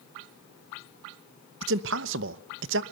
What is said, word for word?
It's impossible. It's